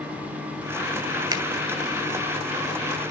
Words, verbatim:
(no speech)